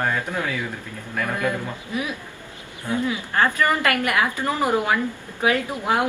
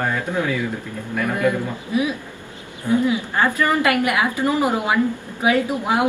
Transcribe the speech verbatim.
எத்தனை மணி இருந்திருப்பீங்க? நைன் ஓ கிளாக் இருக்குமா? ஆஃப்டர்நூன் டைம்ல ஆஃப்டர்நூன் ஒரு ஒன் டுவெல் டு